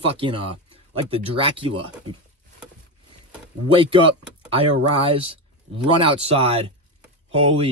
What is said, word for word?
fucking, uh, like the Dracula. Wake up, I arise, run outside, holy